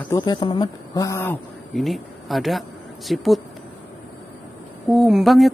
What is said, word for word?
Tuh ya teman-teman, wow, ini ada siput kumbang ya.